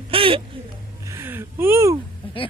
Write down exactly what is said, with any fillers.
Woo!